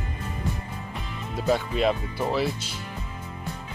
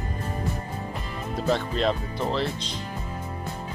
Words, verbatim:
In the back we have the towage.